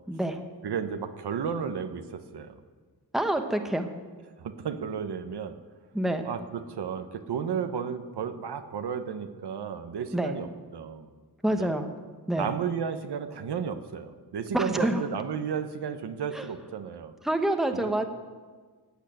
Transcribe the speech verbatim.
네. 그게 인제 막 결론을 내고 있었어요. 아 어떡해요? 어떤 결론이냐면 네. 아 그렇죠. 이렇게 돈을 벌 벌 막 벌어야 되니까 내 시간이 네. 없죠. 맞아요. 네. 남을 위한 시간은 당연히 없어요. 내 시간도 없는데 맞아요. 남을 위한 시간이 존재할 수가 없잖아요. 당연하죠. 맞